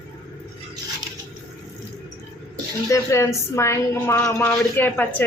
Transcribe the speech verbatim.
అంతే ఫ్రెండ్స్, మా మా మామిడికాయ పచ్చడి